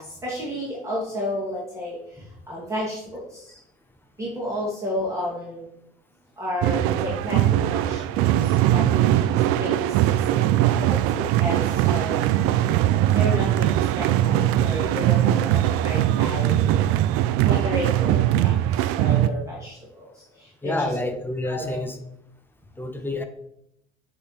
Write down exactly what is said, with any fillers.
especially also, let's say, uh, vegetables. People also um, are, let's say, planting vegetables as uh, they're not really moderate for their vegetables, which Yeah, is like we are saying um, is totally